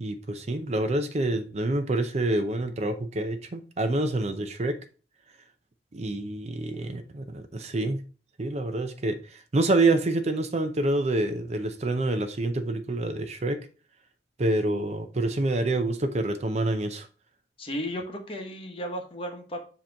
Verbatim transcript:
Y pues sí, la verdad es que a mí me parece bueno el trabajo que ha hecho, al menos en los de Shrek. Y eh, sí, sí, la verdad es que no sabía, fíjate, no estaba enterado de, del estreno de la siguiente película de Shrek, pero, pero sí me daría gusto que retomaran eso. Sí, yo creo que ahí ya va a jugar un papel.